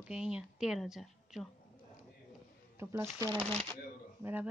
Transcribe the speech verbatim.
Okay અહીંયા તેર હજાર જો તો પ્લસ તેર હજાર બરાબર.